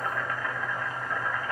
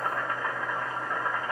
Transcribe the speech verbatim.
(no speech)